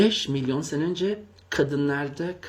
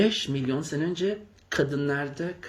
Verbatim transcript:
beş milyon sene önce kadınlarda